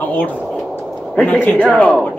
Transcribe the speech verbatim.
I'm older. We're not King Joe.